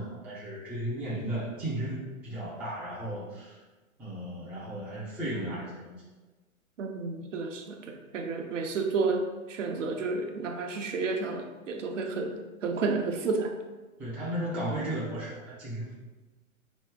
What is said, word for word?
但是这个面临的竞争比较大，然后呃，然后还有费用呀这些东西。嗯，是的，是的，对，感觉每次做选择，就是哪怕是学业上的，也都会很很困难、很复杂。对，他们那种岗位制的模式很竞争。